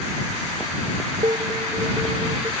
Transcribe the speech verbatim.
(no speech)